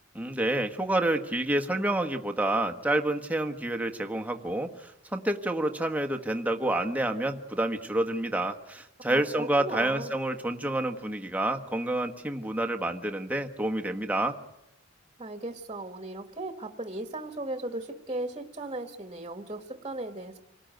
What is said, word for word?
음, 네, 효과를 길게 설명하기보다 짧은 체험 기회를 제공하고 선택적으로 참여해도 된다고 안내하면 부담이 줄어듭니다. 어, 자율성과 그렇구나. 다양성을 존중하는 분위기가 건강한 팀 문화를 만드는데 도움이 됩니다. 알겠어. 오늘 이렇게 바쁜 일상 속에서도 쉽게 실천할 수 있는 영적 습관에 대해서